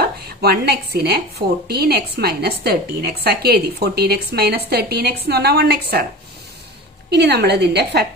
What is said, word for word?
One എക്സിനെ fourteen X minus thirteen X ആക്കി എഴുതി. Fourteen X minus thirteen X എന്ന് പറഞ്ഞാൽ വൺ എക്സ് ആണ്. ഇനി നമ്മൾ ഇതിന്റെ